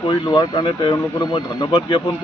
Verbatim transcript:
কৰি লোৱাৰ কাৰণে তেওঁলোকলৈ মই ধন্যবাদ জ্ঞাপন